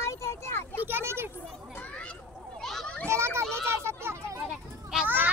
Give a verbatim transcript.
ठीक है, नहीं गिरती तेरा करने चल सकती है।